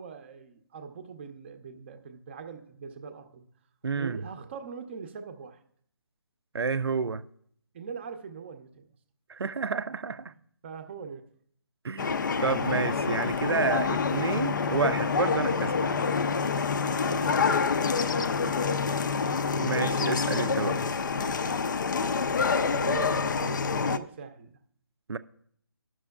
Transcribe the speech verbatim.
اربطه بال... بال... بعجله الجاذبيه الارضيه، امم وهختار نيوتن لسبب واحد، ايه هو؟ ان انا عارف ان هو نيوتن اصلا، فهو نيوتن. طب ماشي، يعني كده اتنين واحد برضه انا كسبت. ماشي، اسأل انت بقى. سهل.